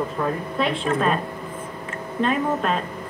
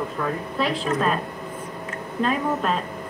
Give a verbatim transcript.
Place your bets. No more bets.